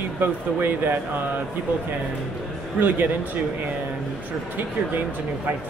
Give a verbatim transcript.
Both the way that uh, people can really get into and sort of take your game to new heights.